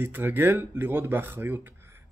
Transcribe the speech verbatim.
להתרגל לראות באחריות.